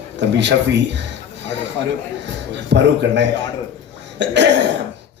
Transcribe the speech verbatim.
தம்பி ஷஃபி, ஃபரூக் அண்ணன்,